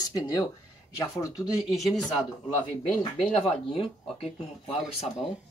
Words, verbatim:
Esse pneu já foram tudo higienizado. Eu lavei bem, bem lavadinho, ok? Com, com água e sabão.